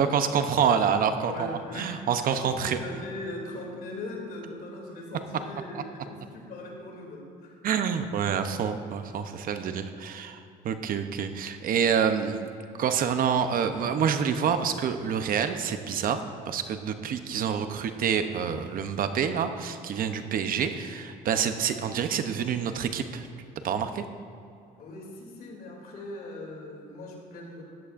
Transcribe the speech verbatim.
Donc on se comprend là, alors qu'on on se comprend très Allez, trente minutes, tout à l'heure, je l'ai senti, comme si tu parlais pour nous deux. ouais, à fond, à fond, c'est ça le délire. Ok, ok. Et euh, concernant, euh, moi moi, je voulais voir parce que le Real, c'est bizarre parce que depuis qu'ils ont recruté euh, le Mbappé là, qui vient du P S G, ben c'est, c'est- on dirait que c'est devenu notre équipe. T'as pas remarqué? Oui, si, si, mais après, euh, moi, je me plaigne